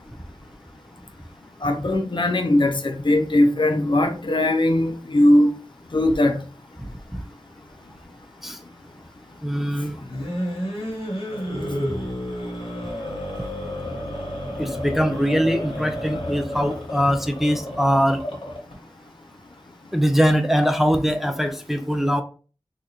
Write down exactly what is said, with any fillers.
Urban planning, that's a bit different. What driving you to that? Mm, it's become really interesting is how uh, cities are designed and how they affect people love